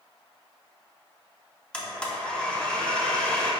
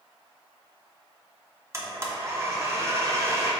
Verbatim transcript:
(no speech)